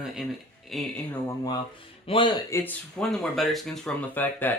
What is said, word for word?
in, in, in a long while. One, it's one of the more better skins from the fact that